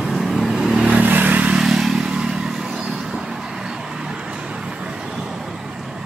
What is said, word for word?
(no speech)